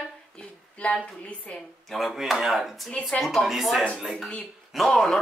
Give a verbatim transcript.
you learn to listen. Yeah, I mean, yeah, it's, it's good to listen. Like sleep. No, not